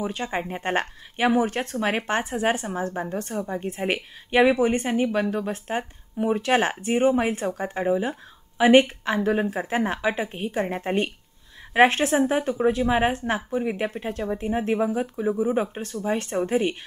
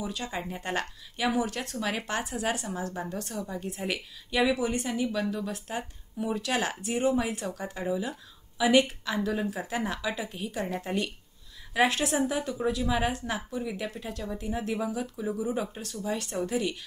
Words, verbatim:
मोर्चा काढण्यात आला। या मोर्चात सुमारे पाच हजार समाज बांधव सहभागी झाले। यावेळी पोलिसांनी बंदोबस्तात मोर्चाला झिरो मैल चौकात अडवलं। अनेक आंदोलनकर्त्यांना अटकही करण्यात आली। राष्ट्रसंत तुकडोजी महाराज नागपूर विद्यापीठाच्या वतीनं दिवंगत कुलगुरू डॉक्टर सुभाष चौधरी